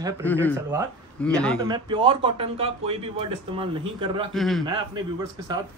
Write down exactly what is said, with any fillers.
है प्रिंटेड सलवार। यहाँ पे मैं प्योर कॉटन का कोई भी वर्ड इस्तेमाल नहीं कर रहा, क्योंकि मैं अपने व्यूवर्स के साथ